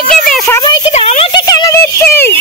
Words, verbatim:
সবাইকে আমাকে কেন দিচ্ছিস?